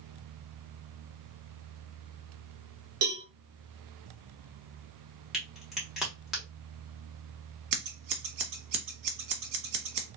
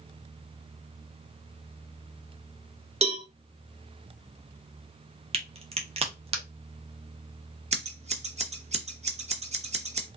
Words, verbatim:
(no speech)